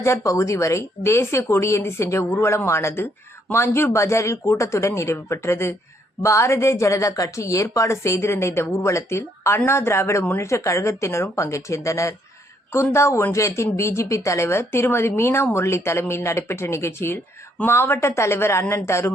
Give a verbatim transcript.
பஜார் பகுதி வரை தேசிய கொடியேந்தி சென்ற ஊர்வலமானது மஞ்சூர் பஜாரில் கூட்டத்துடன் நிறைவு பெற்றது. பாரதிய ஜனதா கட்சி ஏற்பாடு செய்திருந்த இந்த ஊர்வலத்தில் அண்ணா திராவிட முன்னேற்ற கழகத்தினரும் பங்கேற்றிருந்தனர். குந்தா ஒன்றியத்தின் பிஜேபி தலைவர் திருமதி மீனா முரளி தலைமையில் நடைபெற்ற நிகழ்ச்சியில் மாவட்ட தலைவர் அண்ணன் தரும்